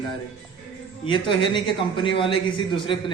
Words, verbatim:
ये तो है नहीं कि कंपनी वाले किसी दूसरे